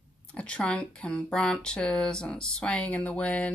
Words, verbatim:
a trunk and branches and swaying in the wind.